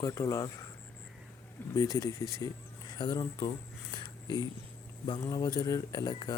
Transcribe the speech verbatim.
নৌকা ট্রলার বেঁধে রেখেছে। সাধারণত এই বাংলা বাজারের এলাকা